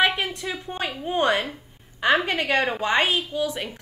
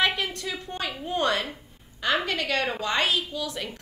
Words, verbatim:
Like in two point one, I'm going to go to y equals and